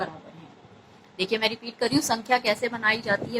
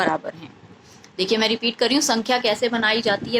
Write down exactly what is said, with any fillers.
बराबर हैं। देखिए मैं रिपीट कर रही हूँ, संख्या कैसे बनाई जाती है,